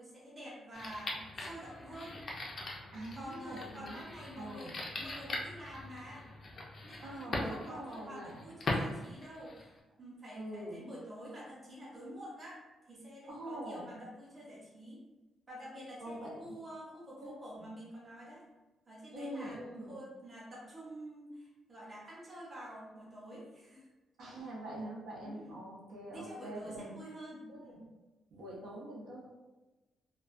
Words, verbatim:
sẽ đẹp và sâu rộng hơn. Còn ở còn mắt này màu đẹp như người ta thích làm mà. Không có vào vào buổi vui chơi giải trí đâu. Phải phải đến buổi tối và thậm chí là tối muộn á thì sẽ có nhiều hoạt động vui chơi giải trí. Và đặc biệt là trên cái khu khu vực phố cổ mà mình có nói đấy. Ở trên đấy là khu là tập trung gọi là ăn chơi vào buổi tối. À, vậy hả? Vậy hả? Ừ. Ok, Đi chơi ok. buổi tối sẽ vui hơn. Ừ. Buổi tối mình có